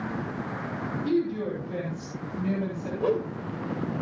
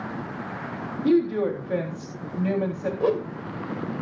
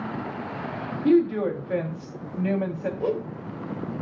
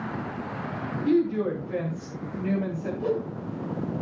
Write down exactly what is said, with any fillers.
You do it, Vince, Newman said.